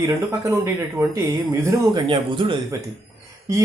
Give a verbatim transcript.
ఈ రెండు పక్కన ఉండేటటువంటి మిథునము కన్యా బుధుడు అధిపతి. ఈ